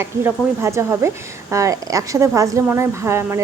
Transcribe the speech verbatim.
একই রকমই ভাজা হবে। আর একসাথে ভাজলে মনে হয় মানে